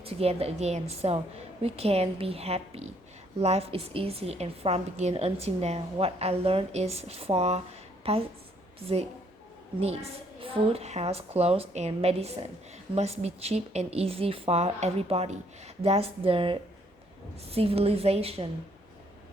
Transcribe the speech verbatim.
together again, so we can be happy. Life is easy, and from beginning until now, what I learned is for basic needs, food, house, clothes, and medicine must be cheap and easy for everybody. That's the civilization